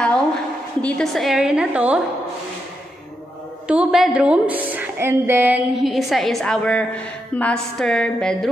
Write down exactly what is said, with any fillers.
Now, dito sa area na to, two bedrooms, and then yung isa is our master bedroom.